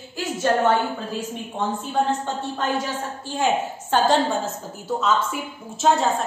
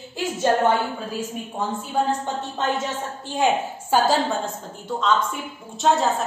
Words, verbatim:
इस जलवायु प्रदेश में कौन सी वनस्पति पाई जा सकती है? सघन वनस्पति। तो आपसे पूछा जा सकता